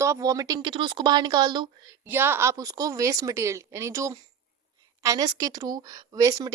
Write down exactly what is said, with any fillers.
तो आप वॉमिटिंग के थ्रू उसको बाहर निकाल दो, या आप उसको वेस्ट मटेरियल यानी जो एनएस के थ्रू वेस्ट